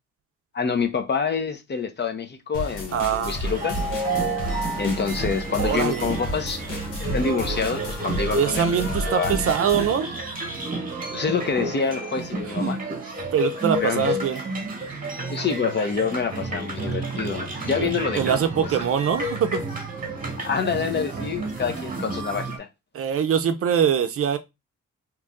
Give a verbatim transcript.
Ah, no, mi papá es del Estado de México, en Ah, Whisky Lucan. Entonces, cuando yo iba órale. con mis papás, están divorciados, pues cuando iba con Ese ellos, ambiente pues está llevaban. pesado, ¿no? Pues es lo que decía el juez y mi mamá. Pero tú te la pasabas Realmente. bien. Y sí, pues, o sea, yo me la pasaba muy divertido. Ya viéndolo de Como hace grande, pues, Pokémon, ¿no? ándale, ándale, sí, pues cada quien con su navajita. Eh, yo siempre decía